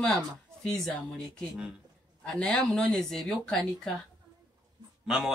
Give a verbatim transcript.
Mama fiza amuleke. Mm. Naye amunonyeze ebyokanika. Mama